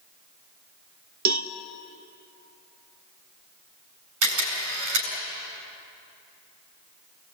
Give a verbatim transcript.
(no speech)